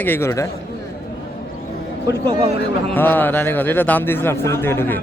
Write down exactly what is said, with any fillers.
এই গরুটা হ্যাঁ রানিগঞ্জ, এটা দাম দিয়েছিলাম শুরুর দিকে ঢুকে।